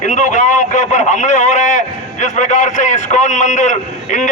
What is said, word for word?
हिंदू गांवों के ऊपर हमले हो रहे हैं, जिस प्रकार से इस्कॉन मंदिर इंडिया